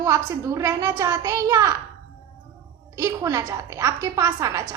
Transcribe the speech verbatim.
वो आपसे दूर रहना चाहते हैं या एक होना चाहते हैं, आपके पास आना चाहते हैं।